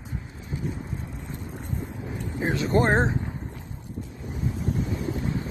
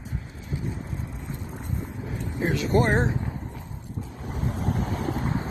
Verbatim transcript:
Here's the choir.